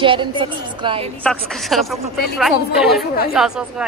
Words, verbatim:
share and subscribe. Subscribe. Subscribe.